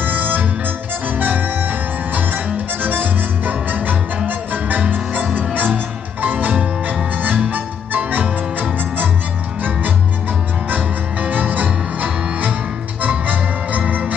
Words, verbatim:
(no speech)